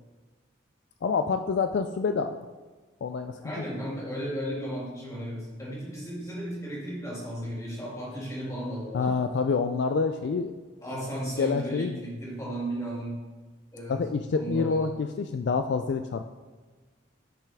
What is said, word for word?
Ama apartta zaten su bedava. Online sıkıntı değil. Aynen kanka, öyle öyle bir avantajı var, evet. Ya bir tık bize, bize de bir tık elektrik biraz fazla geliyor. İşte apartın şeyini falan da alıyorlar. Ha, tabii onlarda şeyi gelen Asansördür, şeyi elektriktir falan binanın. zaten Evet, işletme yeri onlar olarak da. geçtiği için daha fazla çarp